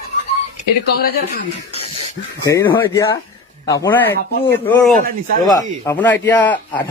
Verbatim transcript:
এইটো কংগ্ৰেছৰ হেৰি নহয় এতিয়া আপোনাৰ একো ৰ'বা আপোনাৰ এতিয়া